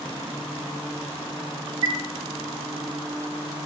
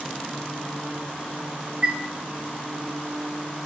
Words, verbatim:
(no speech)